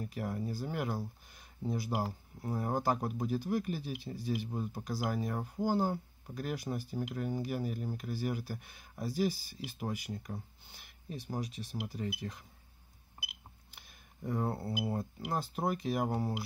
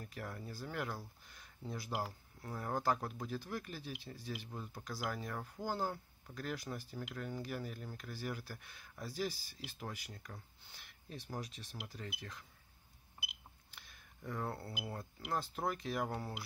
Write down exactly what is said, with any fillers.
Я не замерил, не ждал. Вот так вот будет выглядеть. Здесь будут показания фона, погрешности, микрорентгены или микрозерты, а здесь источника. И сможете смотреть их. Вот. Настройки я вам уже